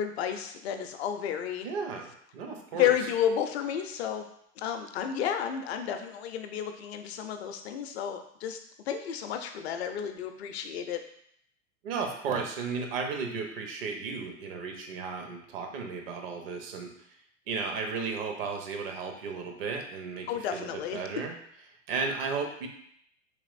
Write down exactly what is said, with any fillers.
advice that is all very, Yeah, no, of very course. doable for me. So, um, I'm yeah, I'm I'm definitely going to be looking into some of those things. So, just thank you so much for that. I really do appreciate it. No, of course, and you know, I really do appreciate you, you know, reaching out and talking to me about all this, and you know, I really hope I was able to help you a little bit and make Oh, you feel a bit definitely. better, and I hope